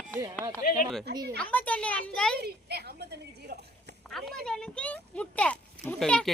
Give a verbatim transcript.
ஐம்பத்தொன்று ரன்கள், ஐம்பத்தொன்னுக்கு முட்டை.